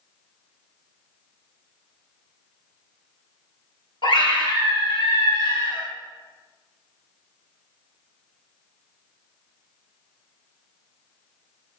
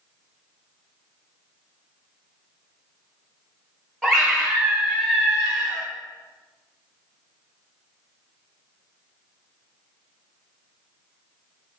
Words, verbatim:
(no speech)